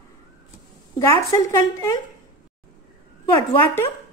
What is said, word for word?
Guard cell contain what? Water